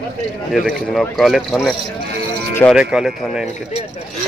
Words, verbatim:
ये देखिए जनाब काले थान है, चारे काले थान है इनके।